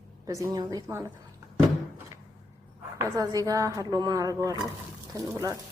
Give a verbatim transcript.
በዚህኛው ዘይት ማለት ነው። ከዛ እዚህ ጋር ሀሎ ምን አድርገዋለሁ ተንብላል